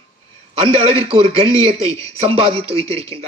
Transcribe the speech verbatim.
அந்த அளவிற்கு ஒரு கண்ணியத்தை சம்பாதித்து வைத்திருக்கின்றார்.